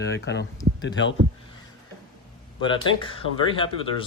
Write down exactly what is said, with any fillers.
uh, kind of did help. But I think I'm very happy with the result.